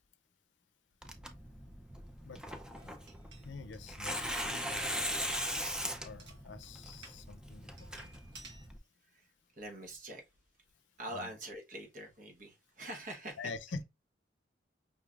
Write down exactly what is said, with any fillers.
But can you just or ask something different? Let me check. I'll Mm. answer it later, maybe.